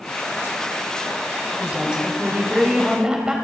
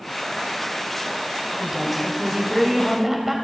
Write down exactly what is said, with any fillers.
Don't take forty-three on that back.